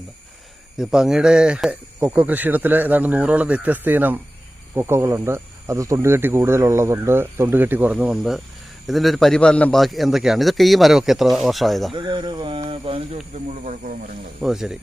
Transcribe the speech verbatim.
ഇതിപ്പോൾ അങ്ങയുടെ കൊക്കോ കൃഷിയിടത്തിൽ ഏതാണ്ട് നൂറോളം വ്യത്യസ്ത ഇനം കൊക്കോകളുണ്ട്. അത് തൊണ്ടുകെട്ടി കൂടുതലുള്ളതുണ്ട്, തൊണ്ടുകെട്ടി കുറഞ്ഞതുണ്ട്. ഇതിൻ്റെ ഒരു പരിപാലനം ബാക്കി എന്തൊക്കെയാണ്? ഇതൊക്കെ ഈ മരമൊക്കെ എത്ര വർഷമായതാണ്? ഓ ശരി.